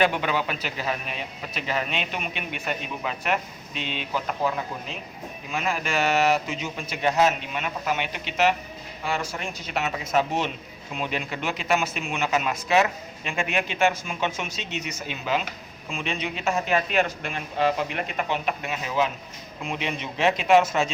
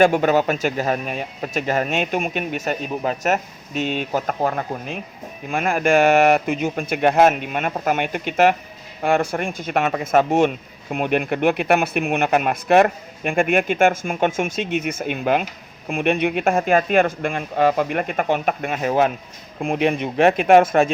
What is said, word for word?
Ada beberapa pencegahannya ya. Pencegahannya itu mungkin bisa Ibu baca di kotak warna kuning, di mana ada tujuh pencegahan. Di mana pertama itu kita harus sering cuci tangan pakai sabun. Kemudian kedua, kita mesti menggunakan masker. Yang ketiga, kita harus mengkonsumsi gizi seimbang. Kemudian juga kita hati-hati harus dengan apabila kita kontak dengan hewan. Kemudian juga kita harus rajin